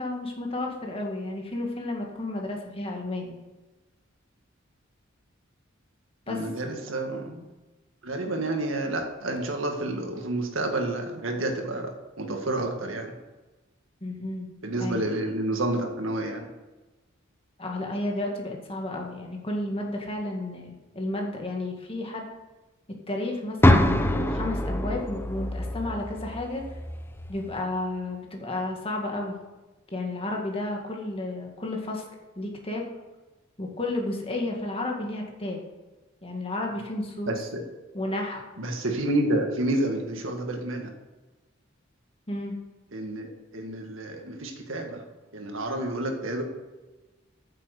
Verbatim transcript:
مش متوفر قوي يعني، فين وفين لما تكون مدرسة فيها ألمان بس. المدارس غالبا يعني لا، ان شاء الله في ال- في المستقبل الحاجات دي هتبقى متوفره اكتر يعني، مهم. بالنسبه أيوة. لل- للنظام بتاع الثانويه يعني. اه لا، هي دلوقتي بقت صعبة قوي يعني، كل مادة فعلا. المادة يعني في حد، التاريخ مثلا خمس أبواب ومتقسمة على كذا حاجة، بيبقى بتبقى صعبة قوي. يعني العربي ده كل كل فصل ليه كتاب، وكل جزئية في العربي ليها كتاب. يعني العربي فيه بس نصوص ونحو. بس في ميزه في ميزه مش واخده بالك منها، مم. ان ان ال- مفيش كتابه، يعني العربي بيقول لك